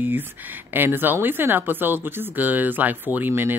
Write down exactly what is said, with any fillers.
And it's only ten episodes, which is good. It's like forty minutes.